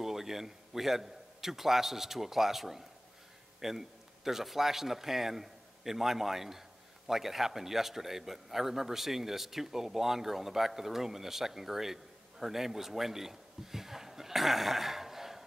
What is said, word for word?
school again, we had two classes to a classroom. And there's a flash in the pan in my mind, like it happened yesterday, but I remember seeing this cute little blonde girl in the back of the room in the second grade. Her name was Wendy.